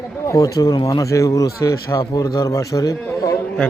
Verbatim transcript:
প্রচুর মানুষ এই উরুসে শাহপুর দরবার শরীফ।